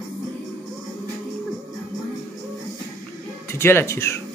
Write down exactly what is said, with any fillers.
Ты где летишь?